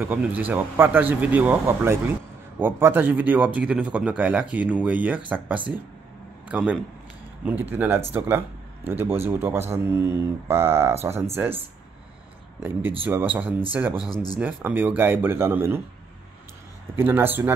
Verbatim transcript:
Comme nous disons, on partage la vidéo, on like, on partage la vidéo, on dit que nous faisons comme nous là qui nous hier, ça passé quand même. Mon qui était dans la TikTok là, nous était basé au trois pas soixante-seize. Il me dit sur soixante-seize après soixante-dix-neuf, on met au gars et bolette là dans nous. Et puis dans national